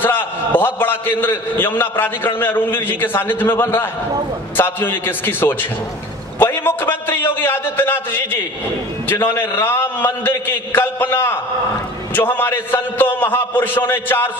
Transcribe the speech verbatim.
दूसरा बहुत बड़ा केंद्र यमुना प्राधिकरण में अरुणवीर जी के सानिध्य में बन रहा है। साथियों, ये किसकी सोच है? वही मुख्यमंत्री योगी आदित्यनाथ जी जी जिन्होंने राम मंदिर की कल्पना, जो हमारे संतों महापुरुषों ने चार